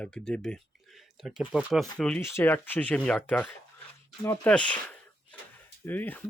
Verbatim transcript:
Jak gdyby takie po prostu liście jak przy ziemniakach. No też